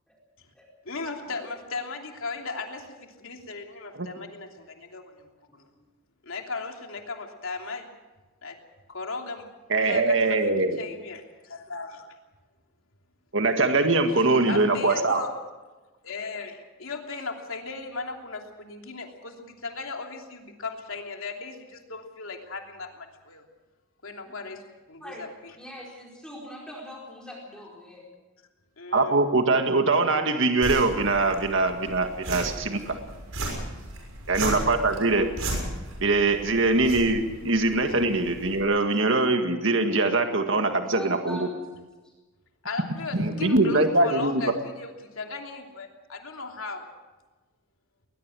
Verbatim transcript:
Mimi mafuta mafuta ya maji kawaida, unless if it's glycerin, mafuta ya maji nachanganyaga kwenye mkono. Naweka lotion, naweka mafuta ya maji, na koroga mkicha hivi. Unachanganyia mkononi ndio inakuwa sawa. Eh, hiyo pia inakusaidia, maana kuna siku nyingine because ukichanganya obviously you become shiny. There are days you just don't feel like having that much oil. Kwa hiyo inakuwa rahisi kupunguza pia. Yes, it's true. Kuna muda unataka kupunguza kidogo eh. Alafu uta, utaona hadi vinyweleo vina vina vina vinasisimka. Yaani unapata zile vile zile nini hizi mnaita nini ile vinyweleo vinyweleo hivi zile njia zake utaona kabisa zinapunguka. Alafu hiyo skin glow kwa longa ukichanganya hivyo, I don't know how.